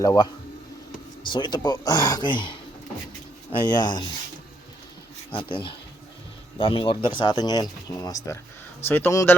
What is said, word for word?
Dalawa. So ito po. Ah, okay. Ayan. Atin. Daming order sa atin ngayon, mga master. So itong dalawa